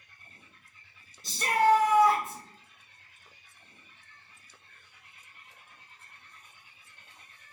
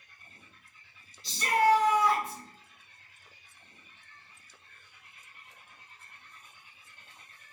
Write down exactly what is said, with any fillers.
Shit!